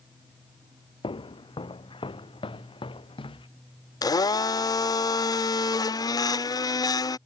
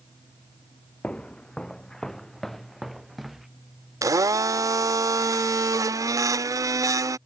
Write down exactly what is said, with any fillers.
(no speech)